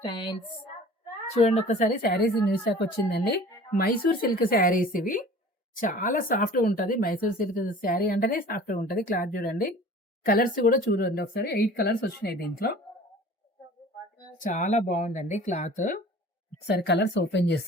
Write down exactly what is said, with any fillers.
Friends చూడండి ఒకసారి saris news stock వచ్చిందండి. మైసూర్ సిల్క్ శారీస్ ఇవి చాలా సాఫ్ట్ ఉంటుంది. మైసూర్ సిల్క్ శారీ అంటేనే సాఫ్ట్ ఉంటుంది. క్లాత్ చూడండి, కలర్స్ కూడా చూడండి ఒకసారి. ఎయిట్ కలర్స్ వచ్చినాయి దీంట్లో. చాలా బాగుందండి క్లాత్. ఒకసారి కలర్స్ ఓపెన్ చేస్తాను.